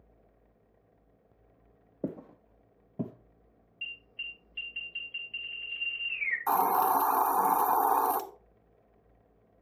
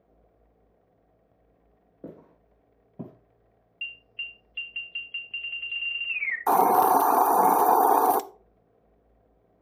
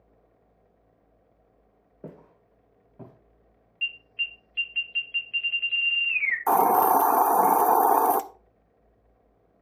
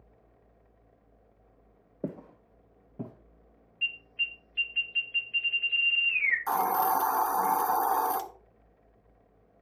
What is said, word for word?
(no speech)